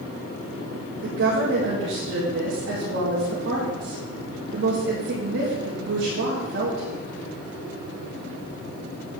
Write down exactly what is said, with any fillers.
The government understood this as well as the parties. The most insignificant bourgeois felt it.